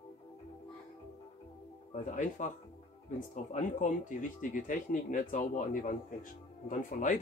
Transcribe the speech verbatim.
Weil du einfach, wenn es drauf ankommt, die richtige Technik nicht sauber an die Wand bringst. Und dann verleitet